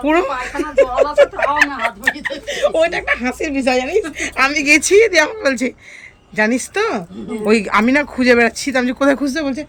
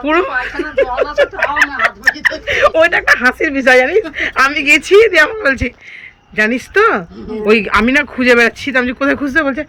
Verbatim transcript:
পুরো ওইটা একটা হাসির বিষয় জানিস। আমি গেছি দিয়ে আমাকে বলছি জানিস তো ওই আমি না খুঁজে বেড়াচ্ছি, তো আমি কোথায় খুঁজতে বলছে